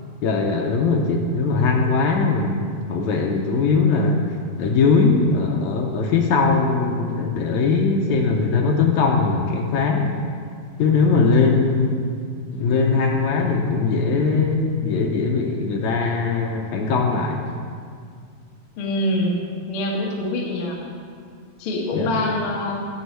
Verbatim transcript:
Dạ, dạ đúng rồi chị, nếu mà hăng quá mình hậu vệ thì chủ yếu là ở dưới, ở, ở, ở phía sau, để ý xem là người ta có tấn công mà cản phá, chứ nếu mà lên lên hăng quá thì cũng dễ dễ dễ bị người ta phản công lại. Ừ, nghe cũng thú vị nhỉ. Chị cũng Dạ. đang ờ,